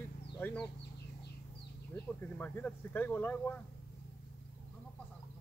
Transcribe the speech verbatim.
Ahí no. Sí, porque si imagínate si caigo al agua.